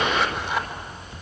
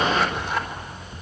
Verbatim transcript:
(no speech)